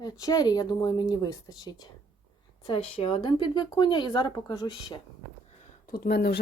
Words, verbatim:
Чері, я думаю, мені вистачить. Це ще один підвіконня і зараз покажу ще. Тут в мене вже